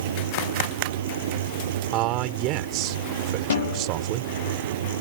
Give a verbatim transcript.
Ah, yes, said Joe softly.